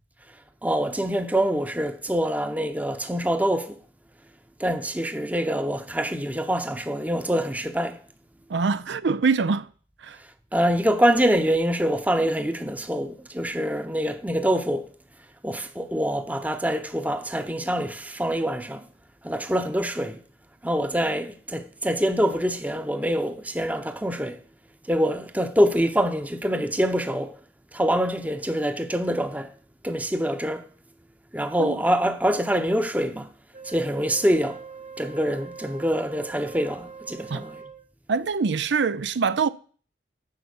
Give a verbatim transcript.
哦，我今天中午是做了那个葱烧豆腐，但其实这个我还是有些话想说的，因为我做的很失败。啊？为什么？呃，一个关键的原因是我犯了一个很愚蠢的错误，就是那个那个豆腐，我我我把它在厨房在冰箱里放了一晚上，让它出了很多水，然后我在在在煎豆腐之前，我没有先让它控水，结果豆豆腐一放进去根本就煎不熟，它完完全全就是在这蒸的状态，根本吸不了汁儿。然后而而而且它里面有水嘛，所以很容易碎掉，整个人整个那个菜就废掉了，基本相当于。啊，那你是是把豆